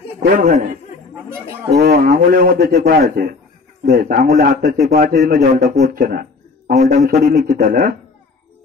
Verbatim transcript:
कोण खाने ও আঙুলের মধ্যে চেপা আছে বেশ আঙুলে হাতটা চেপা আছে জন্য জলটা পড়ছে না আঙুলটা আমি সরিয়ে নিচ্ছি তাহলে